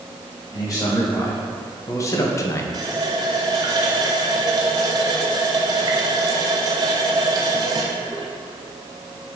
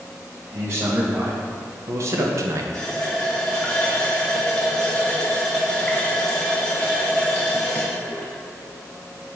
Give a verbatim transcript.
And you sound her fine. But we'll sit up tonight.